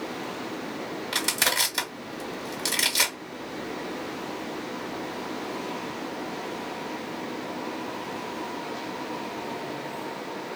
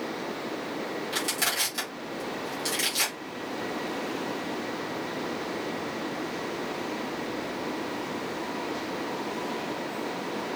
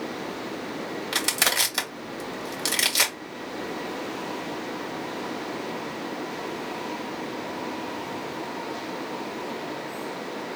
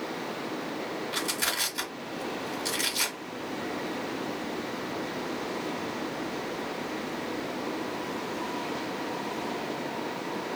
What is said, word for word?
(no speech)